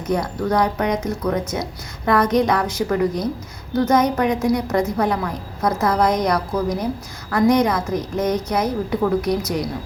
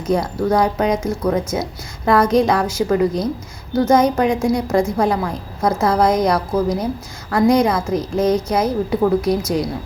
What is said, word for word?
ദുധായി പഴത്തിൽ കുറച്ച് റാഖേൽ ആവശ്യപ്പെടുകയും ദുധായി പഴത്തിന് പ്രതിഫലമായി ഭർത്താവായ യാക്കോബിനെ അന്നേ രാത്രി ലേയയ്ക്കായി വിട്ടുകൊടുക്കുകയും ചെയ്യുന്നു.